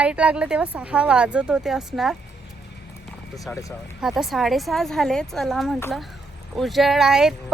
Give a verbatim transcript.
Light लागलं तेव्हा सहा वाजत होते असणार, आता साडेसहा झाले. चला म्हटलं उजेड आहेत